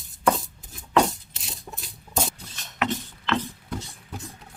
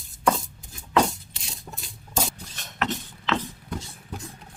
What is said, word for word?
(no speech)